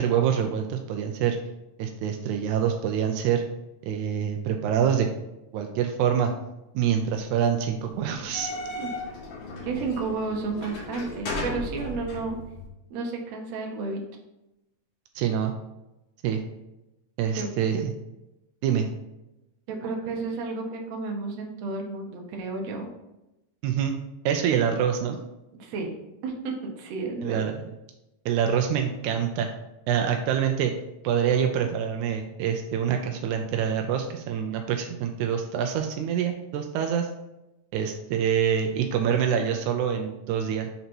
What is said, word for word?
huevos revueltos podían ser, este, estrellados, podían ser eh, preparados de cualquier forma mientras fueran cinco huevos. Que cinco huevos son bastantes, pero sí, uno no, no se cansa del huevito. Sí, no, sí. Este, yo, dime. Yo creo que eso es algo que comemos en todo el mundo, creo yo. Uh-huh. Eso y el arroz, ¿no? Sí, sí. Es el, el arroz me encanta. Uh, actualmente podría yo prepararme este, una cazuela entera de arroz, que son aproximadamente dos tazas y media, dos tazas, este, y comérmela yo solo en dos días.